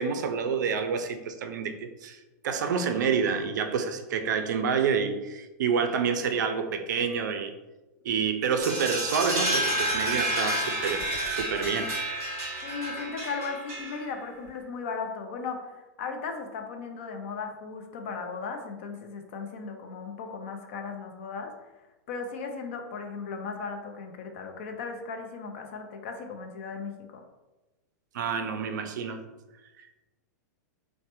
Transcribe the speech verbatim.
hemos hablado de algo así, pues también de que casarnos en Mérida y ya pues así que cada quien vaya y igual también sería algo pequeño y, y pero súper suave, ¿no? Porque pues Mérida está súper, súper bien. Sí, siento que algo así, Mérida por ejemplo es muy barato. Bueno, ahorita se está poniendo de moda justo para bodas, entonces están siendo como un poco más caras las bodas, pero sigue siendo, por ejemplo, más barato que en Querétaro. Querétaro es carísimo casarte, casi como en Ciudad de México. Ah, no, me imagino.